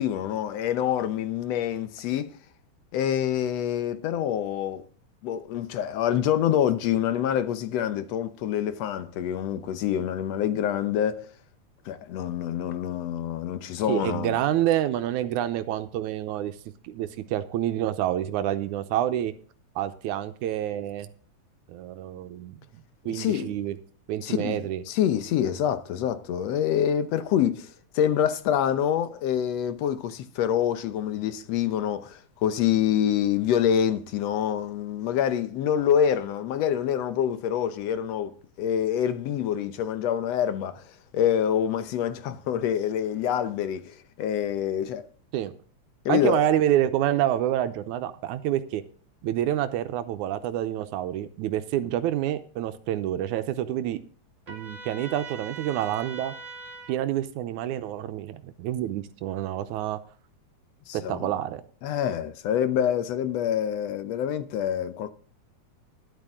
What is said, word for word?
no? Enormi, immensi, e però boh, cioè, al giorno d'oggi un animale così grande, tolto l'elefante, che comunque sì, è un animale grande, cioè, non, non- non- non- non ci Sì, è sono. grande, ma non è grande quanto vengono descritti, descritti alcuni dinosauri. Si parla di dinosauri alti anche eh, Sì, quindici venti sì, metri. sì, sì, esatto, esatto. E per cui sembra strano, e poi così feroci come li descrivono, così violenti, no? Magari non lo erano, magari non erano proprio feroci, erano eh, erbivori, cioè mangiavano erba, eh, o ma si mangiavano le- le- gli alberi, eh, cioè, Sì. Anche magari capito? vedere come andava proprio la giornata, anche perché vedere una terra popolata da dinosauri di per sé già per me è uno splendore, cioè nel senso tu vedi un pianeta totalmente che è una landa piena di questi animali enormi, cioè, è bellissimo, è una cosa So- spettacolare. eh, sarebbe, sarebbe veramente qualcosa.